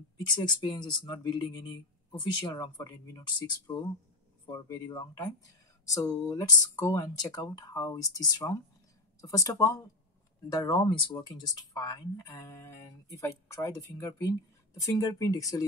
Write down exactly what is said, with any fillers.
Pixel Experience is not building any official ROM for Redmi Note six Pro for a very long time. So let's go and check out how is this ROM. So first of all, the ROM is working just fine, and if I try the fingerprint, the fingerprint actually